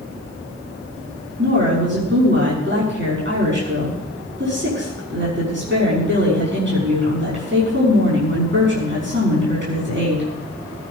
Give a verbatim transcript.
Nora was a blue-eyed, black-haired Irish girl, the sixth that the despairing Billy had interviewed on that fateful morning when Bertram had summoned her to his aid.